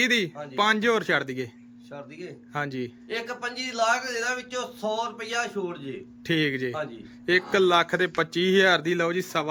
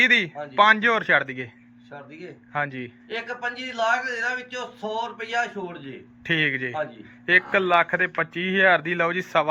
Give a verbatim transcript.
ਦੀ ਪੰਜ ਹੋਰ ਛੱਡ ਦਈਏ ਛੱਡ ਦਈਏ ਹਾਂਜੀ ਇੱਕ ਪੰਜੀ ਲਾ ਕੇ ਦੇਣਾ ਵਿੱਚੋਂ ਸੌ ਰੁਪਇਆ ਛੋੜ ਜੇ ਠੀਕ ਜੇ ਹਾਂਜੀ ਇੱਕ ਲੱਖ ਤੇ ਪੱਚੀ ਹਜ਼ਾਰ ਦੀ ਲਓ ਜੀ।